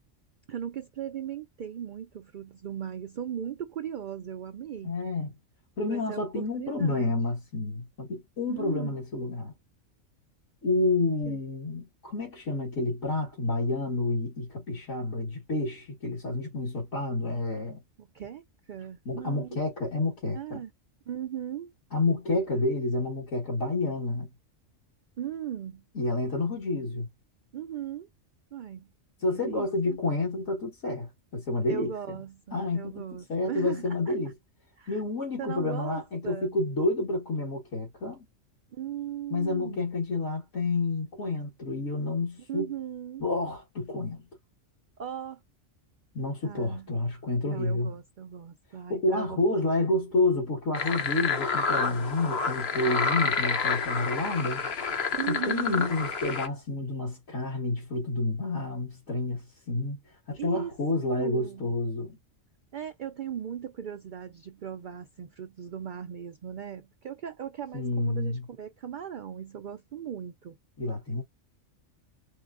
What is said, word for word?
Eu nunca experimentei muito frutos do mar. Eu sou muito curiosa, eu amei. É. Para mim, Vai ela ser a só tem um problema, oportunidade. assim. Só tem um problema Hum, nesse lugar. que... O... Como é que chama aquele prato baiano e, e capixaba de peixe que eles fazem tipo um ensopado? É... Moqueca? mo- A Não. moqueca é moqueca. Ah, uhum. A moqueca deles é uma moqueca baiana Hum, e ela entra no rodízio. uhum. Ai, Se você gosta de delícia. coentro, tá tudo certo. Vai ser uma Eu delícia. gosto, Ah, então eu tá tudo gosto. certo, vai ser uma delícia. Meu Você único não problema lá é que eu gosta? fico doido para comer moqueca, mas a Hum, moqueca de lá tem coentro e eu não uhum. suporto coentro. Ó, Não ah, suporto, eu acho coentro não, eu horrível. gosto, eu gosto. Ai, O o tá, vamos arroz lá é marcar. gostoso, porque o arroz deles é temperadinho, com um queijinho, com uma salsa amarelada, e tem ali Uhum. uns pedacinhos de umas carnes de fruto do mar, uns trem assim. Até o arroz lá é Isso. gostoso. É, eu tenho muita curiosidade de provar, assim, frutos do mar mesmo, né? Porque o que é, o que é mais comum da gente Sim, comer é camarão, isso eu gosto muito. e lá tem um